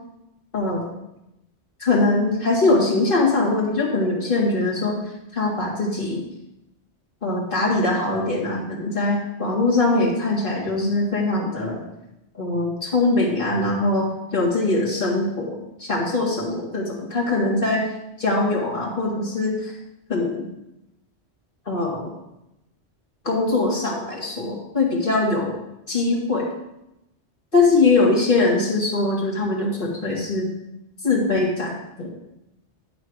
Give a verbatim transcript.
嗯，可能还是有形象上的问题，就可能有些人觉得说他把自己呃打理的好一点啊，可能在网络上面看起来就是非常的呃聪明啊，然后有自己的生活，享受生活这种，他可能在交友啊，或者是可能呃工作上来说会比较有机会。但是也有一些人是说，就是他们就纯粹是自卑感的，